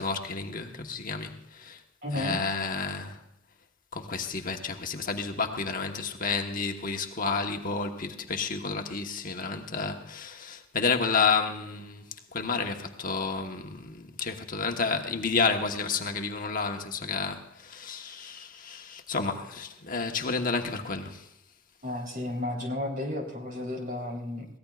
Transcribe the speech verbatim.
snorkeling, credo si chiami, eh, con questi, pe- cioè, questi passaggi subacquei veramente stupendi, poi squali, polpi, tutti i pesci coloratissimi, veramente vedere quella, mh, quel mare mi ha fatto, mh, cioè, mi ha fatto veramente invidiare quasi le persone che vivono là, nel senso che insomma eh, ci vorrei andare anche per quello. Eh sì, immagino. Guarda, io a proposito della,